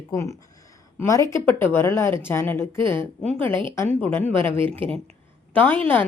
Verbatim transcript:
இருக்கும் மறைக்கப்பட்ட வரலாறு சேனலுக்கு உங்களை அன்புடன் வரவேற்கிறேன். தாய்லாந்து